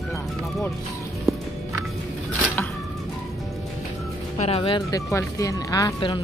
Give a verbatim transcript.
la, la bolsa. Ah, para ver de cuál tiene. Ah, pero no.